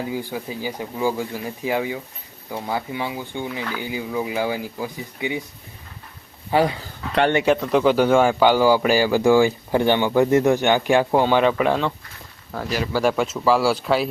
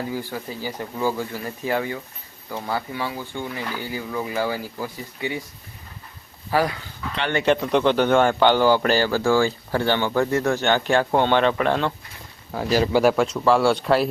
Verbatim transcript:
દિવસો થઈ ગયા છે વ્લોગ હજુ નથી આવ્યો, તો માફી માંગુ છું ને ડેઈલી વ્લોગ લાવવાની કોશિશ કરીશ. હાલ કાલે કહેતો તો કહો તો જો આ પાલો આપણે બધો ફરજામાં ભરી દીધો છે આખે આખો અમારા પડાનો. અત્યારે બધા પાછું પાલો જ ખાઈ